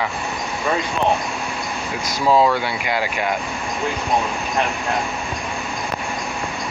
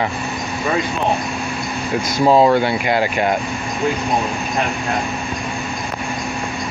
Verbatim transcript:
Very small. It's smaller than Cat-a-Cat. Way smaller than Cat-a-Cat.